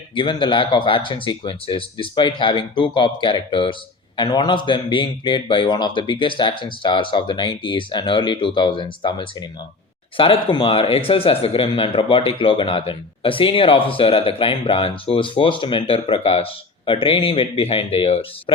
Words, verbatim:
given the lack of action sequences despite having two cop characters, and one of them being played by one of the biggest action stars of the nineties and early two thousands Tamil cinema. Sarath Kumar excels as the grim and robotic Loganathan, a senior officer at the crime branch who is forced to mentor Prakash, a trainee wet behind the ears.